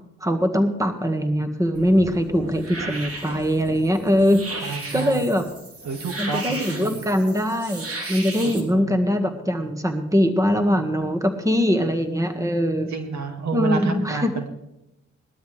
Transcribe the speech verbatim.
เขาก็ต้องปรับอะไรเงี้ยคือไม่มีใครถูกใครผิดเสมอไปอะไรเงี้ยเออก็เลยแบบเออถูกมันต้จะองได้อยู่ร่วมกันได้ มันจะได้อยู่ร่วมกันได้แบบอย่างสันติว่าระหว่างน้องกับพี่อะไรอย่างเงี้ยเออจริงนะโอ้อืเวลามทำงานมัน